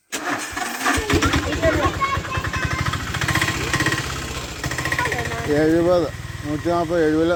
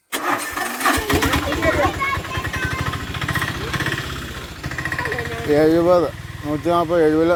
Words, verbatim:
എഴുപത് നൂറ്റി നാൽപ്പത് എഴുപത്